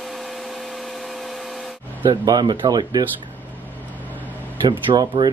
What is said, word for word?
That bimetallic disc, temperature operated.